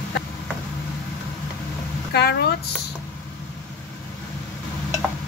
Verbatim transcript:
carrots,